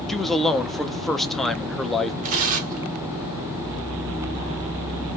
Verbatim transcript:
She was alone for the first time in her life.